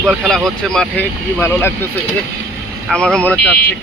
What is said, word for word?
Football খেলা হচ্ছে মাঠে, খুবই ভালো লাগতেছে। আমারও মনে চাচ্ছে